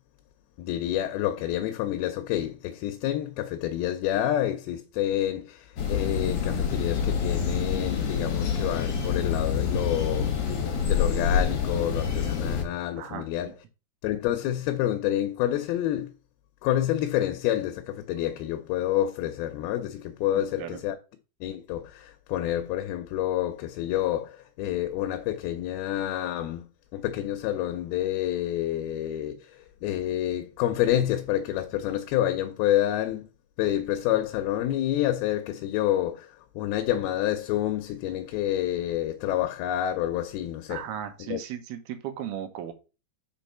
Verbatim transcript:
Diría, lo que haría mi familia es, ok, existen cafeterías ya, existen eh, cafeterías que tienen, digamos que van por el lado de lo, de lo orgánico, lo artesanal, lo Ajá. familiar. Pero entonces se preguntarían, ¿cuál es el, cuál es el diferencial de esa cafetería que yo puedo ofrecer, ¿no? Es decir, ¿qué puedo hacer que Claro. sea distinto? Poner, por ejemplo, qué sé yo, eh, una pequeña, un pequeño salón de eh, conferencias para que las personas que vayan puedan pedir prestado el salón y hacer, qué sé yo, una llamada de Zoom si tienen que trabajar o algo así, no sé. Ajá, sí, sí, sí, tipo como, como.